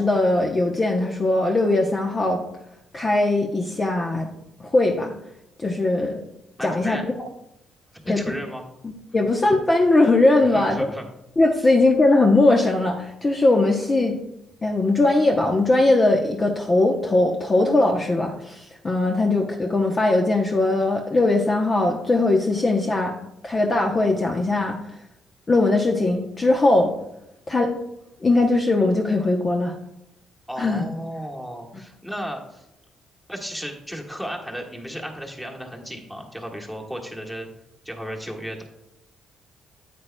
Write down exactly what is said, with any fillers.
的邮件，他说六月三号开一下会吧，就是讲一下。班主任吗？也不算班主任吧，这个词已经变得很陌生了。就是我们系，哎，我们专业吧，我们专业的一个头头头头老师吧，嗯，他就给我们发邮件说，六月三号最后一次线下开个大会，讲一下论文的事情，之后他应该就是我们就可以回国了。哦，那那其实就是课安排的，你们是安排的学业安排的很紧吗？就好比说过去的这，就好比说九月的。